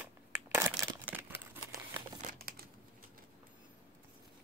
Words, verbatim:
(no speech)